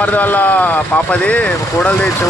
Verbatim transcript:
వాళ్ళ పాపది కూడలు తెచ్చు